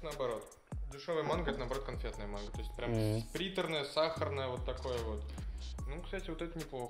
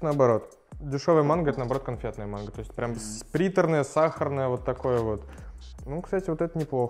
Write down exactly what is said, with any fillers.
Наоборот. Дешевый манго, это наоборот конфетная манго. То есть прям mm-hmm. приторная, сахарная, вот такое вот. Ну, кстати, вот это неплохо.